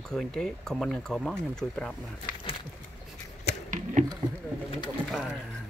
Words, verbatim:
เคยที่คอมมอนเงินขอมอยังช่วยปรับมา